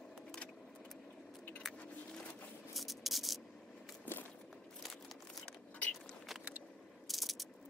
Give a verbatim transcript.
(no speech)